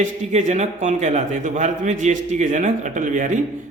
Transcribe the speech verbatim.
GST के जनक कौन कहलाते हैं? तो भारत में जीएसटी के जनक अटल बिहारी